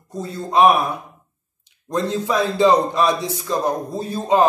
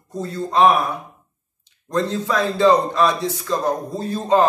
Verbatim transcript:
who you are, when you find out or discover who you are,